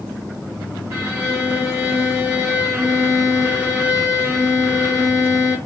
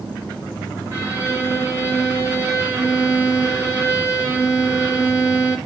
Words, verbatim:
(no speech)